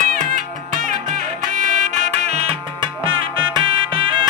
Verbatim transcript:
(no speech)